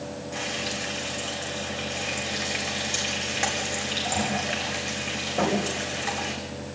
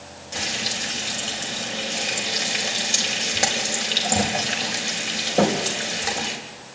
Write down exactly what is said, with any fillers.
(no speech)